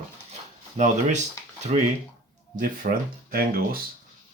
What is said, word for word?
Now there is three different angles